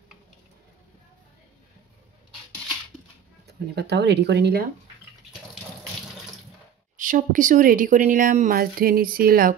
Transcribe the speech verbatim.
ধনে পাতাও রেডি করে নিলাম। সব কিছু রেডি করে নিলাম। মাছ ধুয়ে নিছি, লাউ